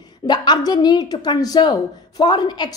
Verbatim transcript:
The urgent need to conserve foreign exchange